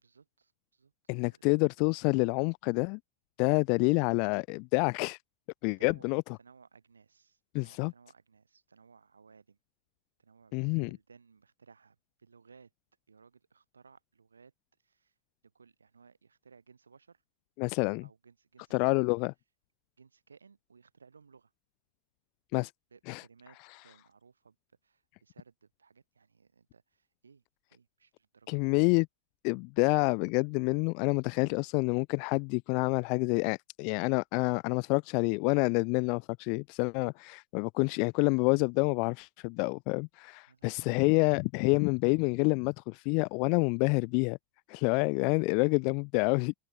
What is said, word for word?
بالضبط، بالضبط. إنك تقدر توصل للعمق ده، ده دليل على إبداعك بجد تنوع نقطة. تنوع أجناس، تنوع بالضبط. أجناس، تنوع عوالم، تنوع إمم. بلدان مخترعها، بلغات. يا راجل اخترع لغات لكل، يعني هو يخترع جنس بشر مثلًا أو جنس جنس اخترع له كائن، لغة جنس كائن ويخترع لهم لغة مثلًا. ب بكلمات معروفة، ب بسرد، بحاجات. يعني أنت إيه، إيه مش للدرجة دي. كمية إبداع بجد منّه، أنا ما اتخيلش أصلًا إن ممكن حد يكون عمل حاجة زي أ يعني أنا أنا أنا ما اتفرّجتش عليه وأنا ندمان إن أنا ما اتفرّجتش عليه، بس أنا ما باكونش يعني كل أمّا باعوز أبدأه ما باعرفش أبدأه فاهم، وأنا بس هي هي من بعيد من غير لمّا أدخل فيها وأنا منبهر بيها اللي هو يا جدعان الراجل ده مبدع أوي.